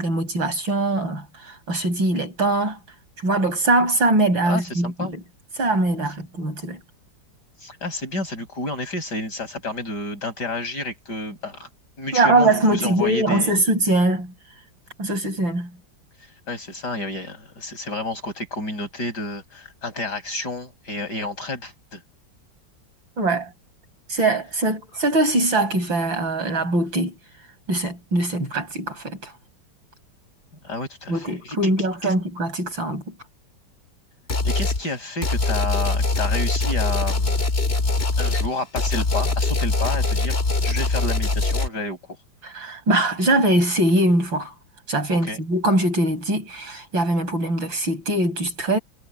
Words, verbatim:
les motivations, on se dit il est temps. Tu vois, donc ça, ça m'aide à Ah, rester c'est sympa. motivée. Ça m'aide à rester motivée. Ah, c'est bien ça du coup. Oui, en effet, ça, ça, ça permet de d'interagir et que bah, Ouais, on mutuellement reste vous vous motivé, envoyez on se des. soutient, on se soutient. Ouais, c'est ça. il y a- il y a- C'est c'est vraiment ce côté communauté de interaction et, et entraide. Ouais. C'est, c'est, c'est aussi ça qui fait euh, la beauté de cette, de cette pratique, en fait. Ah ouais, tout à fait. Beauté Et pour une qu'est- qu'est-ce personne qui pratique ça en groupe. et qu'est-ce qui a fait que tu as, réussi à un jour à passer le pas, à sauter le pas, et te dire je vais faire de la méditation, je vais aller au cours. Bah, j'avais essayé une fois. J'avais Ok. essayé, comme je te l'ai dit, il y avait mes problèmes d'anxiété et du stress.